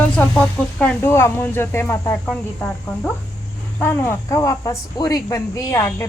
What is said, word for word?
ಒಂದು ಸ್ವಲ್ಪ ಹೊತ್ತು ಕೂತ್ಕೊಂಡು ಅಮ್ಮನ ಜೊತೆ ಮಾತಾಡ್ಕೊಂಡು ಗೀತಾಡ್ಕೊಂಡು ನಾನು ಅಕ್ಕ ವಾಪಸ್ ಊರಿಗೆ ಬಂದ್ವಿ. ಆಗಲೇ